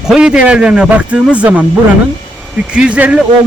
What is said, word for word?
Koyu değerlerine baktığımız zaman buranın iki yüz elli olması